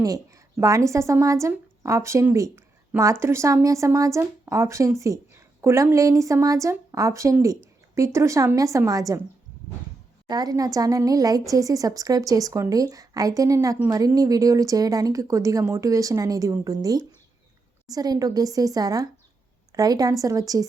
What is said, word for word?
ఏ బానిస సమాజం, option B మాతృసామ్య సమాజం, ఆప్షన్ సి కులం లేని సమాజం, ఆప్షన్ డి పితృసామ్య సమాజం. ఒకసారి నా ఛానల్ని లైక్ చేసి సబ్స్క్రైబ్ చేసుకోండి, అయితేనే నాకు మరిన్ని వీడియోలు చేయడానికి కొద్దిగా మోటివేషన్ అనేది ఉంటుంది. ఆన్సర్ ఏంటో గెస్ చేశారా? రైట్ ఆన్సర్ వచ్చేసి